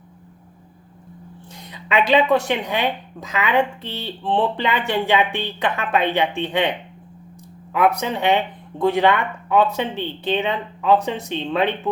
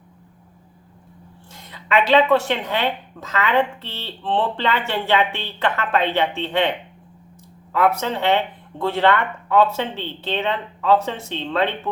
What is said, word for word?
अगला क्वेश्चन है, भारत की मोपला जनजाति कहाँ पाई जाती है? ऑप्शन है Gujarat, option B Kerala, option C Manipur,